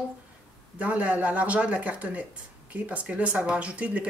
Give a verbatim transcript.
dans la, la largeur de la cartonnette. Okay? Parce que là, ça va ajouter de l'épaisseur.